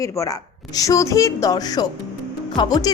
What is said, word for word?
বরাক। সুধীর দর্শক, খবরটি